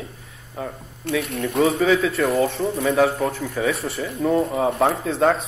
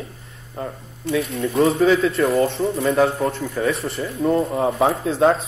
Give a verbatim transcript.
А, не, не го разбирайте, че е лошо, на мен даже повече ми харесваше, но а, банките издаваха